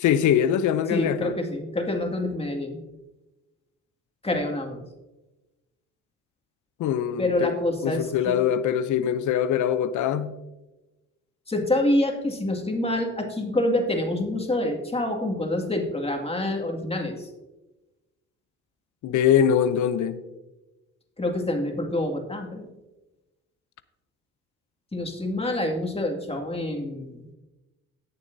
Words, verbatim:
Sí, sí, es la ciudad más grande Sí, de creo acá. que sí. Creo que es más grande que Medellín. Creo nada más. Hmm, Pero la te- me cosa es surgió la que duda, pero sí, me gustaría volver a Bogotá. usted sabía que, si no estoy mal, aquí en Colombia tenemos un museo del Chavo con cosas del programa originales. Ve, no, ¿en dónde? Creo que está en el propio Bogotá, creo. Si no estoy mal, hay un museo del Chavo en,